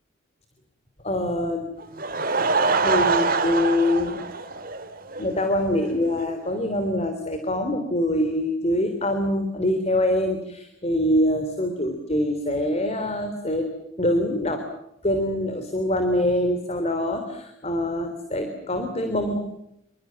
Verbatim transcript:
Ờ, thì, ừm, người ta quan niệm là có duyên âm là sẽ có một người dưới âm đi theo em, thì ờ, sư trụ trì sẽ ờ, sẽ đứng đọc kinh ở xung quanh em, sau đó ờ, sẽ có cái bông